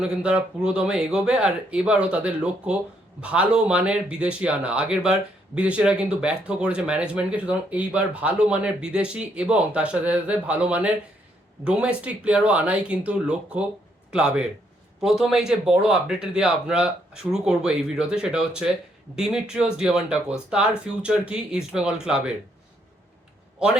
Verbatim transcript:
কিন্তু তারা পুরো দমে এগোবে। আর এবারও তাদের লক্ষ্য ভালো মানের বিদেশি আনা। আগের বার বিদেশিরা কিন্তু ব্যর্থ করেছে ম্যানেজমেন্টকে, সুতরাং এইবার ভালো মানের বিদেশি এবং তার সাথে সাথে ভালো মানের ডোমেস্টিক প্লেয়ারও আনাই কিন্তু লক্ষ্য ক্লাবের। প্রথমেই যে বড় আপডেট দিয়ে আমরা শুরু করব এই ভিডিওতে, সেটা হচ্ছে ডিমিট্রিওস ডিয়ামান্টাকোস। তার ফিউচার কি ইস্টবেঙ্গল ক্লাবের? অনেক